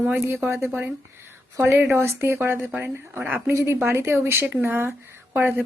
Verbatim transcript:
সময় দিয়ে করাতে পারেন, ফলের রস দিয়ে করাতে পারেন। আর আপনি যদি বাড়িতে অভিষেক না করাতে